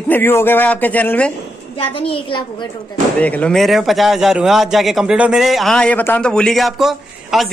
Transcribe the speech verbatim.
कितने व्यू हो गए भाई आपके चैनल में? ज्यादा नहीं, एक लाख हो गए टोटल। देख लो, मेरे में पचास हजार हुए आज जाके कम्प्लीट हो मेरे। हाँ ये बताना तो भूल ही गया आपको, आज